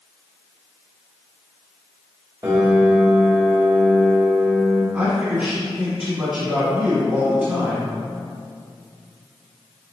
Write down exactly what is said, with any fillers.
I figured she'd think too much about you all the time.